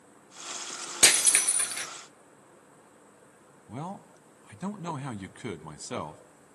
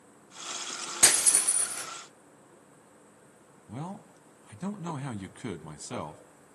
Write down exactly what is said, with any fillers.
Well, I don't know how you could myself.